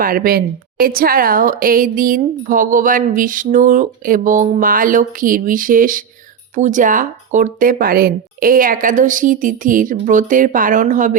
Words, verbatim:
পারবেন। এছাড়াও এই দিন ভগবান বিষ্ণু এবং মা লক্ষ্মীর বিশেষ পূজা করতে পারেন। এই একাদশী তিথির ব্রতের পারণ হবে